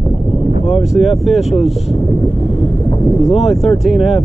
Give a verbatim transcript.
Obviously that fish was, was only thirteen and a half